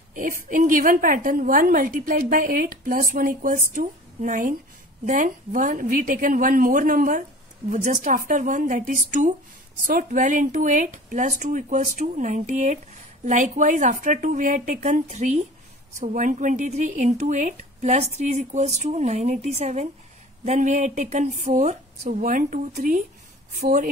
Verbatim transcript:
If in given pattern one multiplied by eight plus one equals to nine, then one we taken one more number just after one, that is two. So twelve into eight plus two equals to ninety-eight. Likewise after two we had taken three. So one hundred twenty-three into eight plus three is equals to nine hundred eighty-seven. Then we had taken four. So one, two, three, four